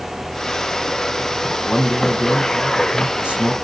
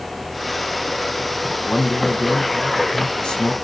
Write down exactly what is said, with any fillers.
One little girl caught a puff of smoke